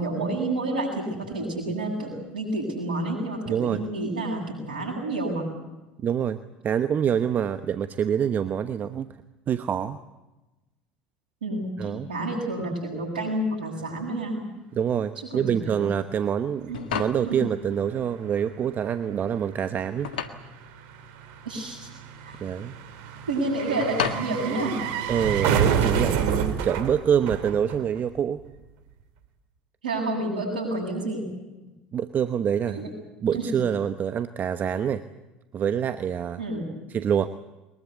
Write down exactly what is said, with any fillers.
Kiểu, mỗi mỗi loại thịt thì có thể chế biến nên, kiểu, đi tỉ từng món ấy, nhưng mà, kiểu, Đúng rồi, mình nghĩ là, kiểu, cá nó cũng nhiều mà. đúng rồi, cá nó cũng nhiều nhưng mà để mà chế biến được nhiều món thì nó cũng hơi khó. Ừm, Đó, cá thì thường là, kiểu, nấu canh hoặc là rán thôi ha, đúng rồi, chứ như còn bình thường là cái món món đầu tiên mà tớ nấu cho người yêu cũ tớ ăn đó là món cá rán. Đấy. tuy nhiên đấy là lại kỷ niệm nhá. Ờ, đấy là kỷ niệm, kiểu, bữa cơm mà tớ nấu cho người yêu cũ. Thế là hôm ấy bữa cơm có những gì? Bữa cơm hôm đấy là buổi trưa là bọn tớ ăn cá rán này với lại, à, Ừm. thịt luộc.